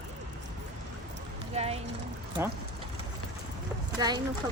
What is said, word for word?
ગાયનું હા ગાયનું